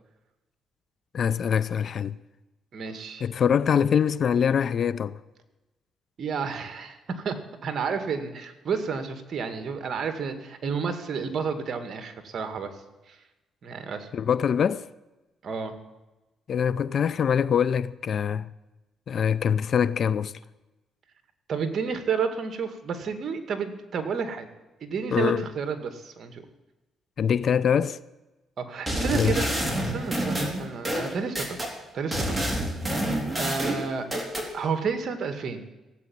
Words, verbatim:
هسألك سؤال حلو. ماشي. اتفرجت على فيلم اسماعيلية رايح جاي طبعا. يا انا عارف ان، بص انا شفت يعني شوف، انا عارف ان الممثل البطل بتاعه من الاخر بصراحة، بس يعني بس. البطل بس. اه. يعني انا كنت هرخم عليك واقول لك آه، آه، كان في سنة كام اصلا. طب اديني اختيارات ونشوف، بس اديني، طب اد- طب اقول لك حاجة، اديني ثلاث امم اختيارات بس ونشوف. اديك تلاتة بس. اه كده كده. ماشي. استنى استنى استنى، انا تاريخ افتكرته، تاريخ افتكرته. آه هو بتاعي سنة ألفين.